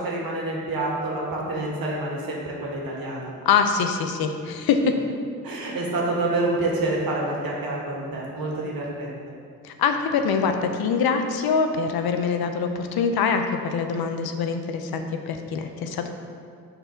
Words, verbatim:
rimane nel piatto, l'appartenenza rimane sempre quella italiana. Ah, sì, sì, sì. È stato davvero un piacere fare la chiacchiera con te, molto divertente. Anche per me, guarda, ti ringrazio per avermene dato l'opportunità e anche per le domande super interessanti e pertinenti. È stato